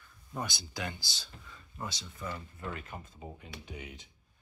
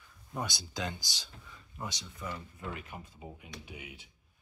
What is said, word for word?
Nice and dense, nice and firm, very comfortable indeed.